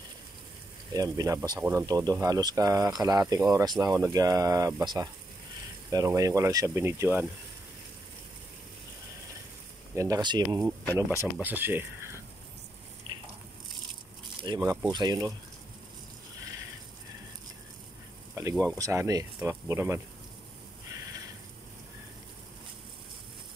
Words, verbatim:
Ayan, binabasa ko ng todo. Halos ka kalahating oras na ako nagbasa. Pero ngayon ko lang siya binidyoan. Ganda kasi yung ano, basang-basa siya eh. Ayun, mga pusa yun oh. Paliguan ko sana eh. Tumakbo naman.